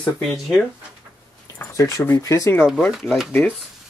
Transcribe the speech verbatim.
a page here, so it should be facing upward like this.